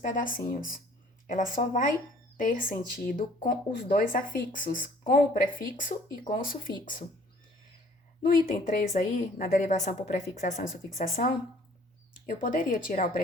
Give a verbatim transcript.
pedacinhos. Ela só vai ter sentido com os dois afixos, com o prefixo e com o sufixo. No item três aí, na derivação por prefixação e sufixação, eu poderia tirar o